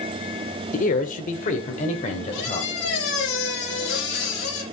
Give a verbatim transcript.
The ears should be free from any fringe at the top.